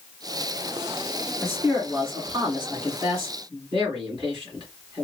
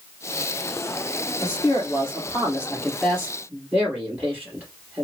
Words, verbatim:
The spirit was, upon this, I confess, very impatient.